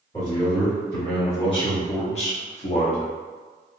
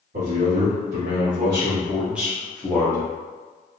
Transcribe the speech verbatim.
On the other, the man of lesser importance fled.